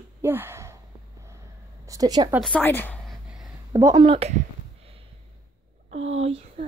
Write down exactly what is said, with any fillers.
yeah, stitch up by the side, the bottom, look. Oh, yeah.